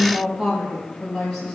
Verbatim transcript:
all poverty for life